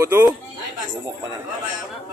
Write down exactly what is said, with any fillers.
Bodo? Umok pa na.